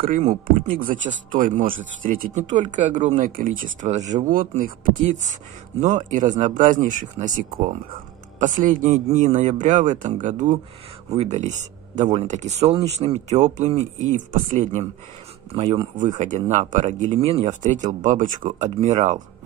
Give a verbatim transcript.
Крыму путник зачастую может встретить не только огромное количество животных, птиц, но и разнообразнейших насекомых. Последние дни ноября в этом году выдались довольно-таки солнечными, теплыми, и в последнем моем выходе на Парагелимен я встретил бабочку адмирал.